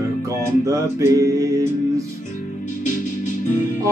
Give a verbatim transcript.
On the bins.